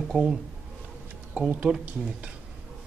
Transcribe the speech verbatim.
com, com o torquímetro.